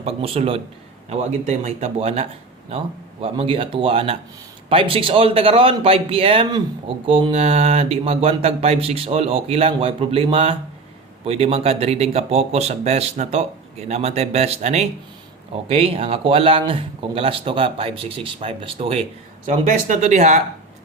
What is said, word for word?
pagmusulod na wa gid tay mahitabo ana, no? Wa man gyud atuwa ana. five six all ta karon, five p m ug kung uh, di magwantag five six all okay lang, way problema. Pwede man ka diri din ka focus sa best na to. Kay naman tay best ani. Okay, ang ako alang kung galas to ka five six six five plus two he. So ang best na to diha